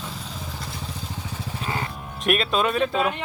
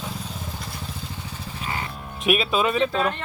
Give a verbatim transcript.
ਠੀਕ ਹੈ, ਤੋਰੋ ਵੀਰੇ ਤੋਰੋ।